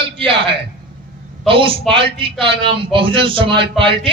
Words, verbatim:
किया है तो उस पार्टी का नाम बहुजन समाज पार्टी